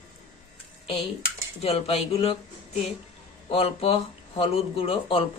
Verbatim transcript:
এই জলপাইগুলোতে অল্প হলুদ গুঁড়ো, অল্প